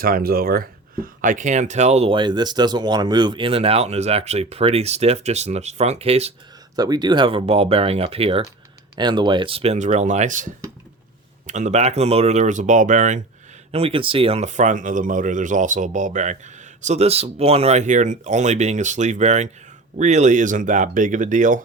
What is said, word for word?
times over. I can tell the way this doesn't want to move in and out and is actually pretty stiff just in the front case, that we do have a ball bearing up here, and the way it spins real nice. On the back of the motor there was a ball bearing, and we can see on the front of the motor there's also a ball bearing. So this one right here, only being a sleeve bearing, really isn't that big of a deal.